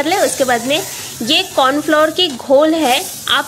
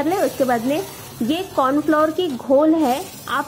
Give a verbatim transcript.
कर ले। उसके बाद में ये कॉर्नफ्लोर की घोल है, आप